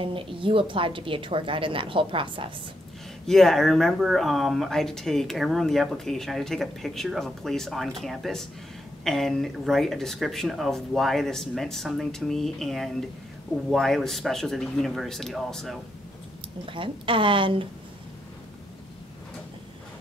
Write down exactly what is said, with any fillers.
And you applied to be a tour guide in that whole process. Yeah, I remember um, I had to take, I remember on the application, I had to take a picture of a place on campus and write a description of why this meant something to me and why it was special to the university also. Okay, and